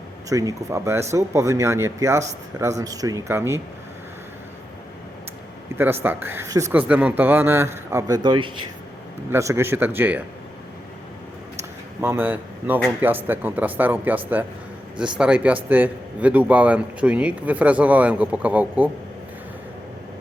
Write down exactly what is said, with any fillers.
czujników A B S-u po wymianie piast razem z czujnikami. I teraz tak, wszystko zdemontowane, aby dojść, dlaczego się tak dzieje. Mamy nową piastę kontra starą piastę. Ze starej piasty wydłubałem czujnik, wyfrezowałem go po kawałku.